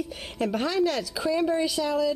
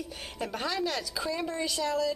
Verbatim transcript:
And behind that is cranberry salad.